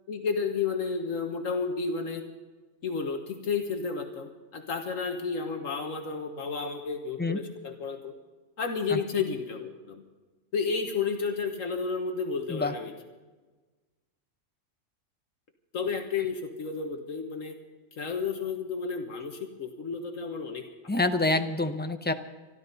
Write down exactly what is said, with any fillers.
Cricket আর কি মানে আ মোটামুটি মানে কি বলবো? ঠিকঠাকই খেলতে পারতাম। আর তাছাড়া আর কি আমার বাবা-মা তো বাবা আমাকে জোর হুম। করে সাঁতার করাতো। আর নিজের আচ্ছা। ইচ্ছায় জিমটা করতাম। তো এই শরীরচর্চার খেলাধুলার মধ্যে বলতে পারেন বাহ! আমি তবে একটাই জিনিস সত্যি কথা বলতে মানে খেলাধুলার সময় কিন্তু মানে মানসিক প্রফুল্লতাটা আমার অনেক ভালো হ্যাঁ, দাদা একদম মানে খ্যা